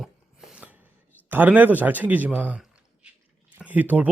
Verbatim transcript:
다른 애도 잘 챙기지만 이 돌보